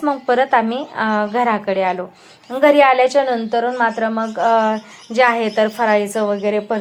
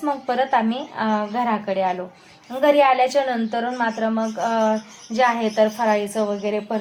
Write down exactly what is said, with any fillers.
मग परत आम्ही घराकडे आलो. घरी आल्याच्या नंतर मात्र मग जे आहे तर फराळीचं वगैरे